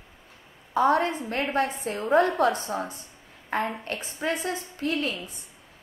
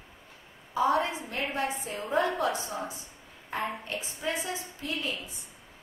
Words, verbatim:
or is made by several persons and expresses feelings